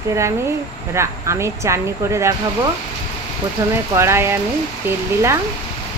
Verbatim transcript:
এর আমি আমের চাটনি করে দেখাবো। প্রথমে কড়াই আমি তেল দিলাম,